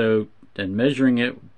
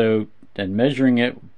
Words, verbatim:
So then measuring it